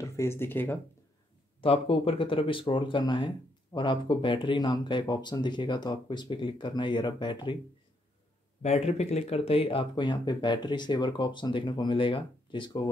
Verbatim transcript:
Interface दिखेगा। तो आपको ऊपर की तरफ स्क्रॉल करना है और आपको बैटरी नाम का एक ऑप्शन दिखेगा, तो आपको इस पर क्लिक करना है। ये रहा बैटरी। बैटरी पे क्लिक करते ही आपको यहाँ पे बैटरी सेवर का ऑप्शन देखने को मिलेगा, जिसको